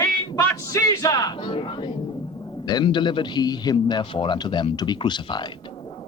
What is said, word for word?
but Caesar. Then delivered he him therefore unto them to be crucified.